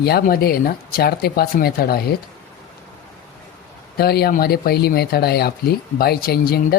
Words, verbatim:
यामध्ये ना चार ते पाच मेथड आहेत. तर यामध्ये पहिली मेथड आहे आपली बाय चेंजिंग द